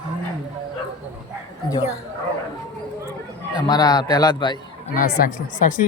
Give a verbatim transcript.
જો અમારા પહેલાદભાઈ અને સાક્ષી સાક્ષી